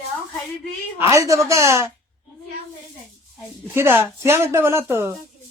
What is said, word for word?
আজ দেবো কে সেটা শ্যাম একটা বলা তো